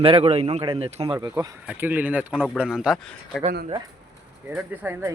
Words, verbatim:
ಬೇರೆ ಕೂಡ ಇನ್ನೊಂದು ಕಡೆಯಿಂದ ಎತ್ಕೊಂಡ್ಬರ್ಬೇಕು. ಅಕ್ಕಿಗಳು ಇಲ್ಲಿಂದ ಎತ್ಕೊಂಡು ಹೋಗ್ಬಿಡೋಣ ಅಂತ. ಯಾಕಂತಂದರೆ ಎರಡು ದಿವಸದಿಂದ